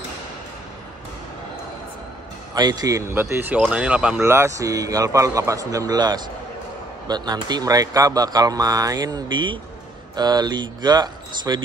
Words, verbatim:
Aicin, berarti si Ona ini delapan belas, si Galva sembilan belas. Nanti mereka bakal main di uh, Liga Swedia.